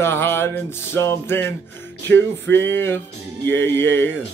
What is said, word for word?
Hiding something to feel, yeah, yeah.